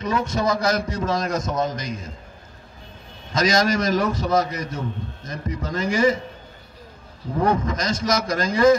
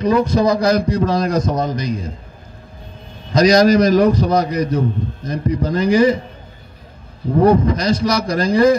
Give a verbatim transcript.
लोकसभा का एमपी बनाने का सवाल नहीं है। हरियाणा में लोकसभा के जो एमपी बनेंगे वो फैसला करेंगे